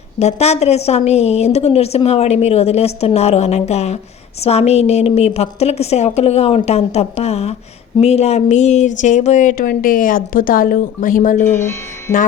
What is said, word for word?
దత్తాత్రేయ స్వామి, ఎందుకు నృసింహవాడి మీరు వదిలేస్తున్నారు అనగా, స్వామి నేను మీ భక్తులకు సేవకులుగా ఉంటాను తప్ప మీలా మీరు చేయబోయేటువంటి అద్భుతాలు మహిమలు నా